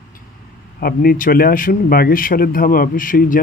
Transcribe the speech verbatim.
আপনি চলে আসুন বাগেশ্বরের ধাম অবশ্যই